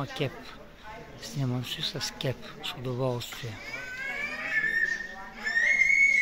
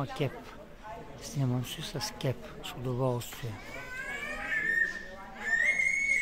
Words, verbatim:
Кеп. Снимаем с кеп с удовольствием.